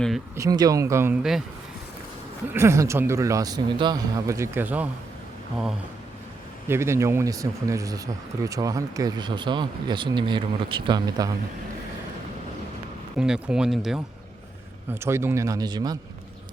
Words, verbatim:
오늘 힘겨운 가운데 전도를 나왔습니다. 아버지께서 어, 예비된 영혼이 있으면 보내주셔서, 그리고 저와 함께 해주셔서 예수님의 이름으로 기도합니다. 동네 공원인데요, 저희 동네는 아니지만